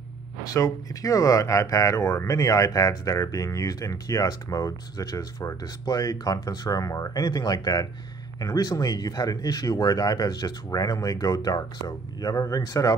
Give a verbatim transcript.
So if you have an iPad or many iPads that are being used in kiosk modes, such as for a display, conference room, or anything like that, and recently you've had an issue where the iPads just randomly go dark, so you have everything set up,